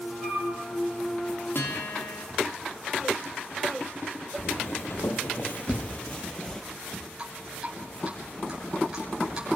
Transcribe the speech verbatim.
(no speech)